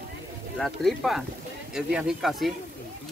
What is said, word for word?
La tripa es bien rica así.